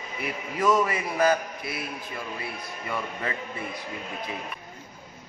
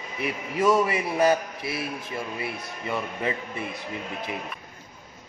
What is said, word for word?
If you will not change your ways, your birthdays will be changed.